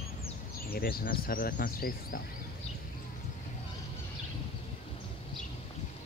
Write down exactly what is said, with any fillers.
Igreja Nossa Senhora da Conceição.